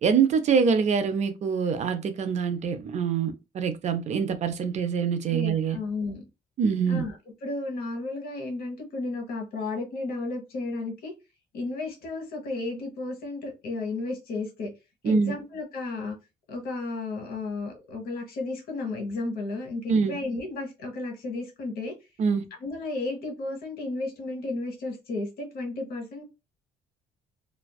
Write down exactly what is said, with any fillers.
ఎంత చేయగలిగారు మీకు ఆర్థికంగా అంటే ఆహ్, ఫర్ ఎగ్జాంపుల్ ఇంత పర్సెంటేజ్ ఏమైనా హ్మ్. చేయగలిగారా? అవును. హుహు. ఆ! ఇప్పుడు నార్మల్‌గా ఏంటంటే, ఇప్పుడు నేనొక ప్రాడక్ట్‌ని డెవలప్ చేయడానికి ఇన్వెస్టర్స్ ఒక ఎనభై శాతం ఆహ్, ఇన్వెస్ట్ చేస్తే, హ్మ్. ఎగ్జాంపుల్ ఒక ఒక ఆహ్, ఒక లక్ష తీసుకుందాము ఎగ్జాంపుల్. ఇంక హ్మ్. ఎక్కువే అయింది. బస్ ఒక లక్ష తీసుకుంటే, హ్మ్. అందులో ఎనభై శాతం ఇన్వెస్ట్‌మెంట్ ఇన్వెస్టర్స్ చేస్తే ఇరవై శాతం